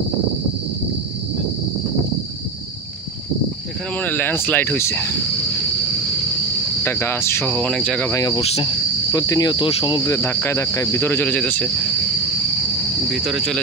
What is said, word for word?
এখানে মনে হয় ল্যান্ডস্লাইড হয়েছে, একটা গাছ সহ অনেক জায়গা ভেঙে পড়ছে। প্রতিনিয়ত সমুদ্রের ধাক্কায় ধাক্কায় ভিতরে চলে যেতেছে, ভিতরে চলে